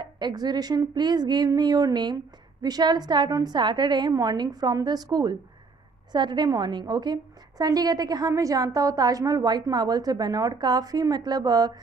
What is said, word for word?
exhibition, please give me your name. We shall start on Saturday morning from the school. Saturday morning, okay. Sandy कहते हैं कि हाँ मैं जानता हूँ ताजमहल वाइट मार्बल से बना और काफ़ी मतलब